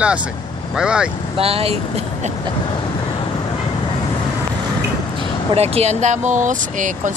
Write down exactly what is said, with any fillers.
Bye, bye. Bye. Por aquí andamos eh, con